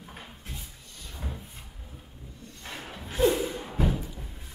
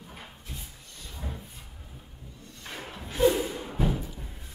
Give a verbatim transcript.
(no speech)